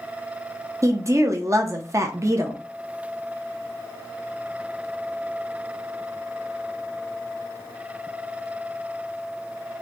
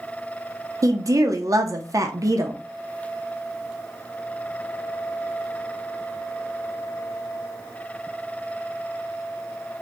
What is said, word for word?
He dearly loves a fat beetle.